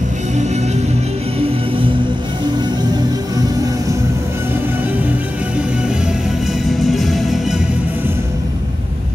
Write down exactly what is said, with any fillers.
(no speech)